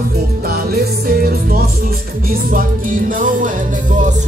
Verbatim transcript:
fortalecer os nossos. Isso aqui não é negócio.